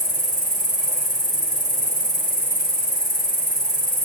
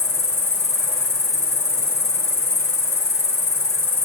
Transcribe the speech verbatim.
(no speech)